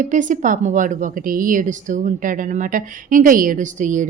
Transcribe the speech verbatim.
చెప్పేసి పాపం వాడు ఒకటి ఏడుస్తూ ఉంటాడనమాట. ఇంకా ఏడుస్తూ ఏడు